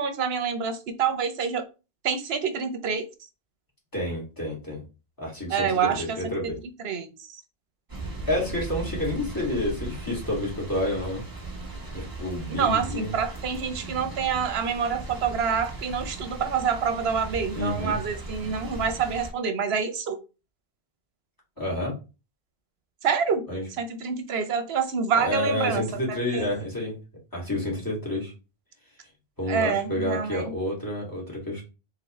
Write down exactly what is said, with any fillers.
na minha lembrança que talvez seja... Tem cento e trinta e três? Tem, tem, tem. Artigo é, eu acho que é cento e trinta e três. Essa questão não chega nem a ser, ser difícil, talvez, pra tua área, não. Tipo, não, assim, pra, tem gente que não tem a, a memória fotográfica e não estuda pra fazer a prova da U A B. Então, uhum. às vezes, não vai saber responder. Mas é isso? Aham. Uhum. Sério? Aí. cento e trinta e três. Eu tenho, assim, vaga é, lembrança. cento e trinta e três, é, isso aí. Artigo cento e trinta e três. Vamos é, lá, pegar aqui a outra, outra questão.